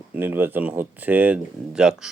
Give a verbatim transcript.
নির্বাচন হচ্ছে জাকসু